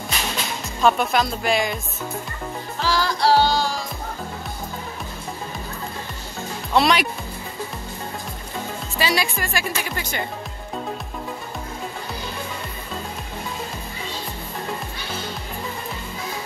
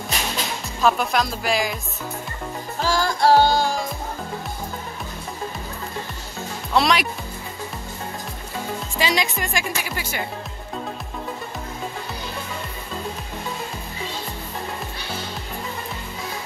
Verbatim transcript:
Papa found the bears. Uh-oh. Oh my. Stand next to it so I can take a picture.